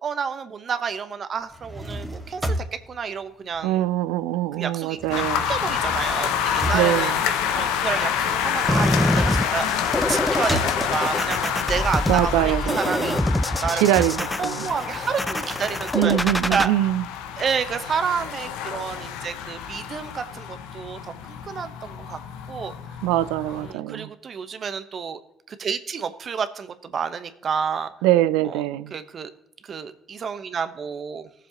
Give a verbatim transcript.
"어 나 오늘 못 나가." 이러면은 '아 그럼 오늘 뭐 캔슬됐겠구나.' 이러고 그냥 그 음음음음음 약속이 그냥 맞아요. 끊겨버리잖아요. 근데 옛날에는 네. 어 그런 약속을 하면 '아 이거는 내가 진짜 지켜야 되는구나. 왜냐면 내가 안 나가면은 그 맞아요. 사람이 나를 기다리고. 허무하게 하루 종일 기다리는구나.' 그러니까 음음음음. 예 그 사람의 그런 인제 그 믿음 같은 것도 더 끈끈했던 것 같고 맞아요, 음 맞아요. 그리고 또 요즘에는 또 그 데이팅 어플 같은 것도 많으니까 어 네네네. 그 그 그 이성이나 뭐